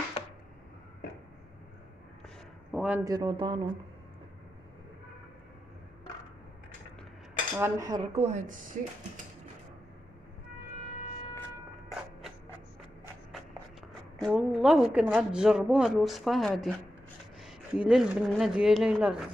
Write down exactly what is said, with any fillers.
وغنديرو دانون، غنحركو هاد الشيء والله كان غتجربوا هاد الوصفه هادي الا البنه ديالها الا